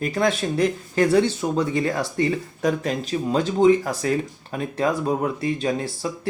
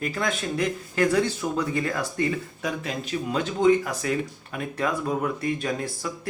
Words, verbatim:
एकनाथ शिंदे हे जरी सोबत गेले असतील तर त्यांची मजबुरी असेल आणि त्याचबरोबर ती ज्यांनी सत्य